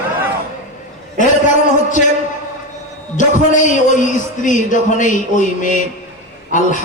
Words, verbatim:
এর কারণ হচ্ছে যখন এই ওই স্ত্রী, যখন এই ওই মেয়ে আল্লাহ